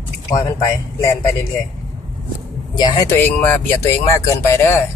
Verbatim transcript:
ปล่อยมันไปแล่นไปเรื่อยๆอย่าให้ตัวเองมาเบียดตัวเองมากเกินไปเด้อ